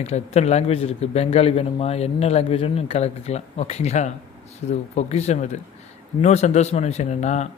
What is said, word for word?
எத்தனை லாங்குவேஜ் இருக்குது, பெங்காலி வேணுமா, என்ன லாங்குவேஜ் வேணும்னு கலக்கலாம். ஓகேங்களா? இது பொக்கிஷம். இது இன்னொரு சந்தோஷமான விஷயம் என்னென்னா